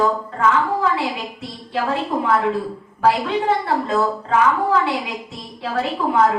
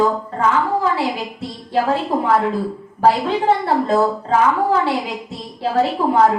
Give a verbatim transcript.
రాము అనే వ్యక్తి ఎవరి కుమారుడు? బైబిల్ గ్రంథంలో రాము అనే వ్యక్తి ఎవరి కుమారుడు?